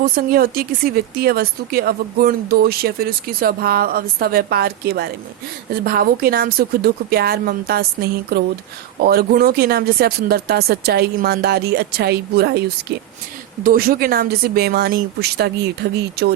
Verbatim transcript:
संज्ञा होती है किसी व्यक्ति या वस्तु के अवगुण, दोष या फिर उसकी स्वभाव, अवस्था, व्यापार के बारे में। जैसे भावों के नाम सुख, दुख, प्यार, ममता, स्नेह, क्रोध, और गुणों के नाम जैसे आप सुंदरता, सच्चाई, ईमानदारी, अच्छाई, बुराई उसके। दोषों के नाम जैसे बेईमानी, पुश्तगी, ठगी, चोरी।